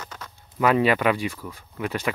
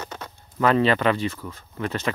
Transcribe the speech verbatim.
Mania prawdziwków. Wy też tak